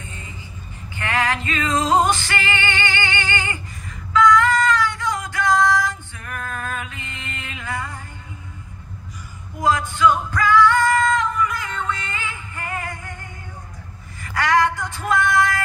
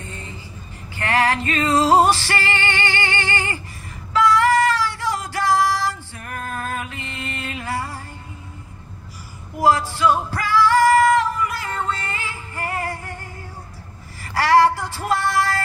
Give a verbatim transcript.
Can you see by the dawn's early light what so proudly we hailed at the twilight?